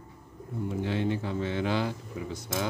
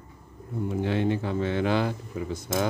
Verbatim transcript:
Nomornya ini kamera diperbesar.